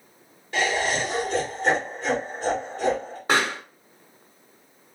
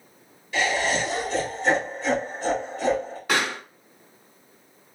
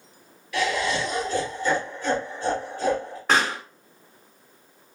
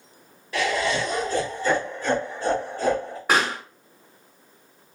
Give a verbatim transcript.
(no speech)